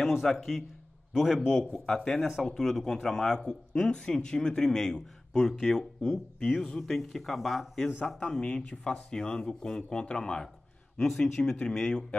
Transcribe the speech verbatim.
Temos aqui do reboco até nessa altura do contramarco um centímetro e meio, porque o piso tem que acabar exatamente faceando com o contramarco. Um centímetro e meio é